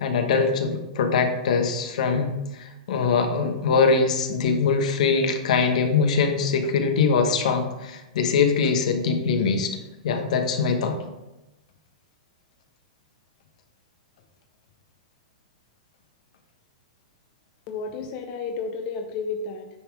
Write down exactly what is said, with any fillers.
and adults protect us from uh, worries. The wolf felt kind emotion, security was strong. The safety is uh, deeply missed. Yeah, that's my thought. What you said, I totally agree with that.